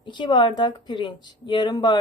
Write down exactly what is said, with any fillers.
iki bardak pirinç, yarım bardak